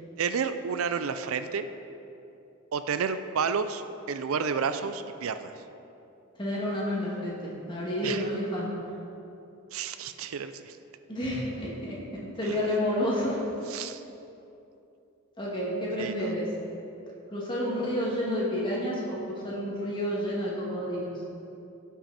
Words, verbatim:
¿Tener un ano en la frente o tener palos en lugar de brazos y piernas? Tener un ano en la frente. Me habría ido muy fan. Literalmente. Sería remoloso. Ok, ¿qué prefieres? ¿Cruzar un río lleno de pirañas o cruzar un río lleno de cocodrilos?